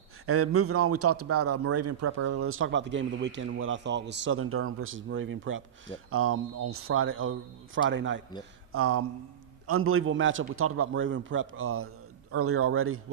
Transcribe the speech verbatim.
And then moving on, we talked about uh, Moravian Prep earlier. Let's talk about the game of the weekend and what I thought was Southern Durham versus Moravian Prep yep. um, on Friday uh, Friday night. Yep. Um, unbelievable matchup. We talked about Moravian Prep uh, earlier already.